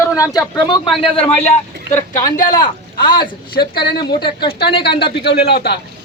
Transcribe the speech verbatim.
करून आमच्या प्रमुख मागण्या जर पाहिल्या तर कांद्याला आज शेतकऱ्याने मोठ्या कष्टाने कांदा पिकवलेला होता,